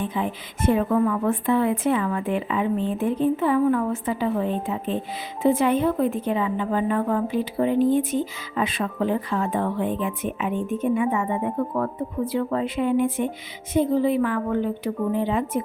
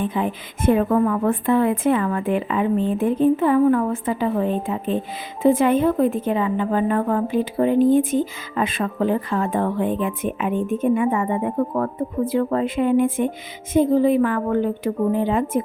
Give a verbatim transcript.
খায়, সেরকম অবস্থা হয়েছে আমাদের। আর মেয়েদের কিন্তু এমন অবস্থাটা হয়েই থাকে। তো যাই হোক, ওইদিকে রান্নাবান্নাও কমপ্লিট করে নিয়েছি আর সকলের খাওয়া দাওয়া হয়ে গেছে। আর এদিকে না দাদা দেখো কত খুচরো পয়সা এনেছে, সেগুলোই মা বললো একটু গুনে রাখ, যে